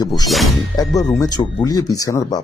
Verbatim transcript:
বসলাম। একবার রুমে চোখ বুলিয়ে বিছানার